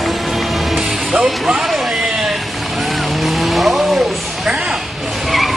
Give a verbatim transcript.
No throttle in. Oh, snap.